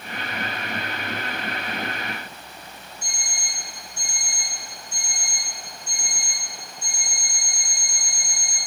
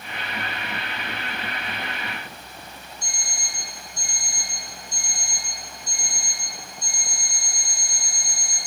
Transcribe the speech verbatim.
(no speech)